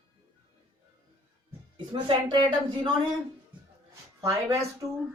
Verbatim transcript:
इसमें Sentry atom xenon है five S to